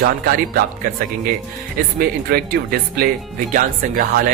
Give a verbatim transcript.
जानकारी प्राप्त कर सकेंगे। इसमें इंटरेक्टिव डिस्प्ले, विज्ञान संग्रहालय